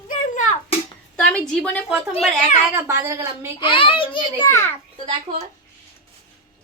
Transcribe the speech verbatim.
তো আমি জীবনে প্রথমবার একা একা বাজার গেলাম মেয়েকে দেখে। তো দেখো